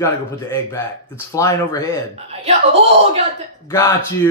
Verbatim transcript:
Gotta go put the egg back. It's flying overhead. Uh, yeah. Oh, God. Got you.